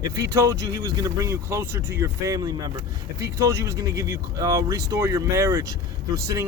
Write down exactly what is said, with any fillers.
if he told you he was going to bring you closer to your family member, if he told you he was going to give you, uh, restore your marriage through sitting